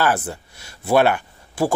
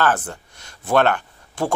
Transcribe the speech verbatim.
base. Voilà. Pourquoi